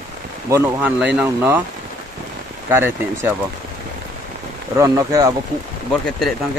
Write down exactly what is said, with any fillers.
bồn nụ hàn lấy năng nó cà để tiệm xe vào rồi nó cái abo bột cái tệ thằng